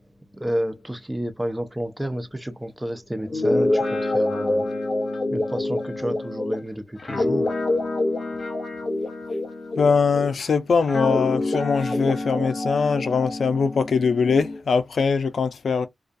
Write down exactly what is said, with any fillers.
Euh, tout ce qui est par exemple long terme, est-ce que tu comptes rester médecin, tu comptes faire euh, une passion que tu as toujours aimée depuis toujours? Ben, je sais pas moi, sûrement je vais faire médecin, je ramasse un beau paquet de blé. Après, je compte faire